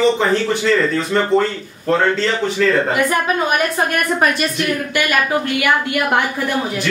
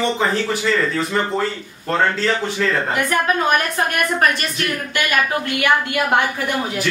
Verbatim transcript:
वो कहीं कुछ नहीं रहती, उसमें कोई वारंटी या कुछ नहीं रहता। जैसे अपन ओएलएक्स वगैरह से परचेज करते हैं, लैपटॉप लिया दिया बात खत्म हो जाए।